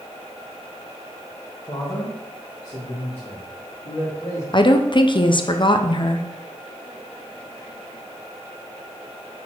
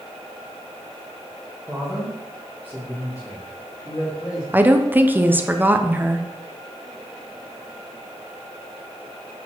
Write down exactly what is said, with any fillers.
Father, said Benito, I don't think he has forgotten her.